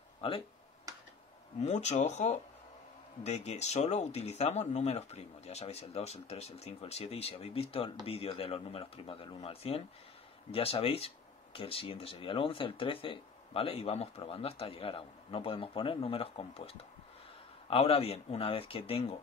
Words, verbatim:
¿vale? Mucho ojo de que solo utilizamos números primos. Ya sabéis, el dos, el tres, el cinco, el siete. Y si habéis visto el vídeo de los números primos del uno al cien, ya sabéis que el siguiente sería el once, el trece, ¿vale? Y vamos probando hasta llegar a uno. No podemos poner números compuestos. Ahora bien, una vez que tengo